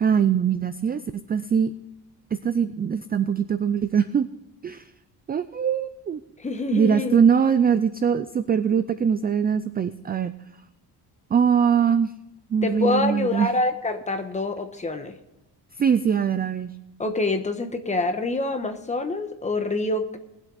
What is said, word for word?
Ay, no, mira, ¿sí ves? Esta sí, esta sí está un poquito complicada. Dirás tú, no, mejor dicho, súper bruta que no sabe nada de su país. A ver. Ah, Te puedo ayudar a Ruanda. descartar dos opciones. Sí, sí, a ver, a ver. Ok, entonces te queda Río Amazonas o Río